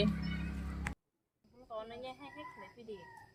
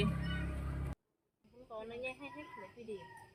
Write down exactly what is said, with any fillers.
Cũng có nó nhai hay hết mấy video